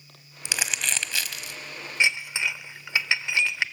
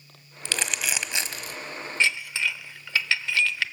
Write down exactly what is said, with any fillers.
(no speech)